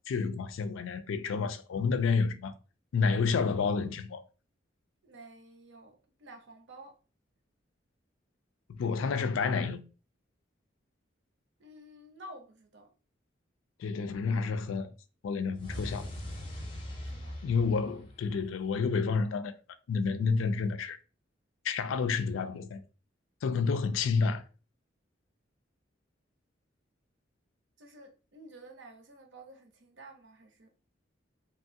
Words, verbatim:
去广西，我感觉被折磨死了。我们那边有什么奶油馅儿的包子，你听过吗？没有奶黄包。不，它那是白奶油。嗯，那我不知道。对对，反正还是很，我感觉很抽象。因为我，对对对，我一个北方人，到那那边那真真的是啥都吃不下去，感觉都都很清淡。就是你觉得奶油馅的包子很清淡吗？还是？